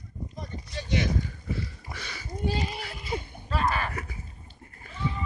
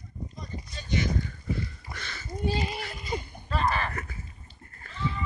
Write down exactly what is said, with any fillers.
Fucking chicken.